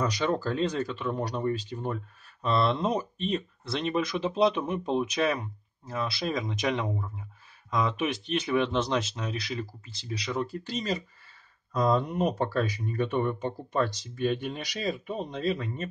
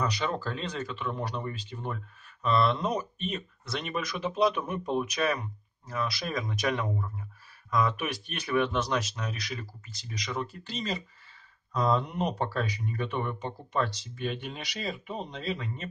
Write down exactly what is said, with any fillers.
широкое лезвие, которое можно вывести в ноль. Ну и за небольшую доплату мы получаем шейвер начального уровня. То есть, если вы однозначно решили купить себе широкий триммер, но пока еще не готовы покупать себе отдельный шейвер, то, наверное, не